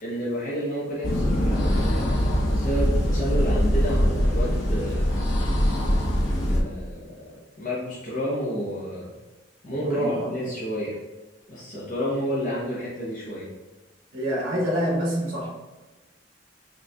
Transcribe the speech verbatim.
En el Evangelio no parece solo da wat Marcus ترام ومونرا ناس شوية، بس ترام هو اللي عنده الحتة دي شوية. هي عايزة لاعب بس مصحصح.